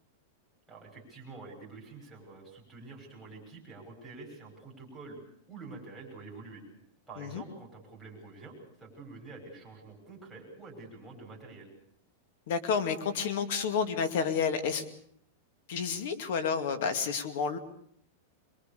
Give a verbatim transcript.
Alors effectivement, les débriefings servent à soutenir justement l'équipe et à repérer si un protocole ou le matériel doit évoluer. Par Mhm. exemple, quand un problème revient, ça peut mener à des changements concrets ou à des demandes de matériel. D'accord, mais quand il manque souvent du matériel, est-ce qu'on utilise vite ou alors euh, bah, c'est souvent long?